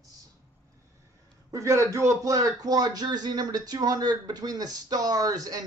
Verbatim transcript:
We've got a dual player quad jersey number to two hundred between the Stars and